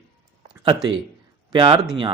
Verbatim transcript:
ਅਤੇ ਪਿਆਰ ਦੀਆਂ